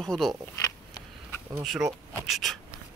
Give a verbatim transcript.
るほど。面白い。ちょっと